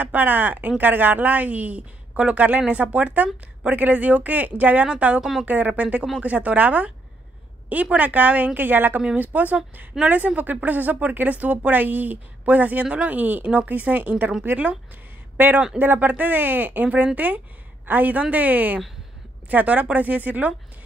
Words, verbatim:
para encargarla y colocarla en esa puerta, porque les digo que ya había notado como que de repente como que se atoraba. Y por acá ven que ya la cambió mi esposo. No les enfoqué el proceso porque él estuvo por ahí pues haciéndolo y no quise interrumpirlo. Pero de la parte de enfrente, ahí donde se atora, por así decirlo,